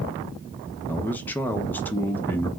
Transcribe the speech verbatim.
Now this child is too old to be